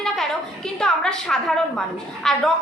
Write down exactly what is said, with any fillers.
না কেন, কিন্তু আমরা সাধারণ মানুষ আর